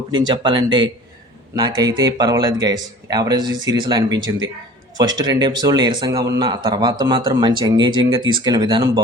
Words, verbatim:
నేను చెప్పాలంటే నాకైతే పర్వాలేదు గైస్, యావరేజ్ సిరీస్లో అనిపించింది. ఫస్ట్ రెండు ఎపిసోడ్లు నీరసంగా ఉన్న తర్వాత మాత్రం మంచి ఎంగేజింగ్గా తీసుకెళ్ళిన విధానం